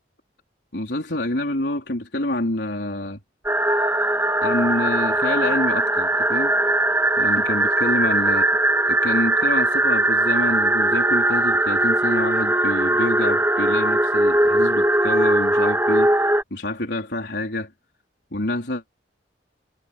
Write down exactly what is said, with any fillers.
مسلسل أجنبي اللي هو كان بيتكلم عن آه، عن آه، خيال علمي أكتر، أنت فاهم؟ يعني كان بيتكلم عن آه، كان بيتكلم عن السفر في الزمن، وإزاي كل تلاتة وتلاتين سنة واحد بي- بيرجع بيلاقي نفس الأحداث بتتكرر، ومش عارف إيه، مش عارف يغير فيها حاجة، والناس